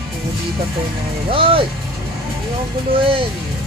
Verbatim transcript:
Nagdita pa yung mga yan. Ay! Hindi ako guluhin.